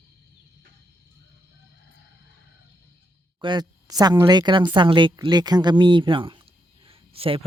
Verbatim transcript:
ก็สั่งเล็กกำลังสั่งเล็กเล็กข้างก็มีพี่น้องใส่